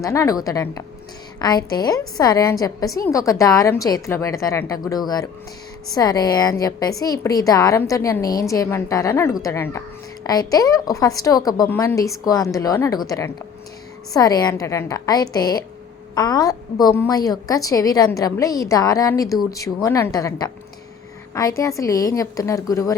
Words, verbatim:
అని అడుగుతాడంట. అయితే సరే అని చెప్పేసి ఇంకొక దారం చేతిలో పెడతారంట గురువుగారు. సరే అని చెప్పేసి ఇప్పుడు ఈ దారంతో నన్ను ఏం చేయమంటారని అడుగుతాడంట. అయితే ఫస్ట్ ఒక బొమ్మను తీసుకో అందులో అని అడుగుతాడంట. సరే అంటాడంట. అయితే ఆ బొమ్మ యొక్క చెవి రంధ్రంలో ఈ దారాన్ని దూర్చు అని అంటారంట. అయితే అసలు ఏం చెప్తున్నారు గురువు